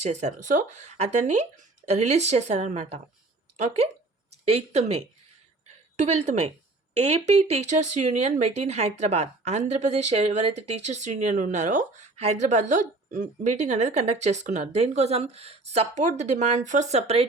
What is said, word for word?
చేశారు. సో అతన్ని రిలీజ్ చేశారనమాట. Okay, eighth May twelfth May AP teachers union met in Hyderabad. Andhra Pradesh ఎవరైతే టీచర్స్ యూనియన్ ఉన్నారో హైదరాబాద్లో మీటింగ్ అనేది కండక్ట్ చేసుకున్నారు. దేనికోసం? Support the demand for separate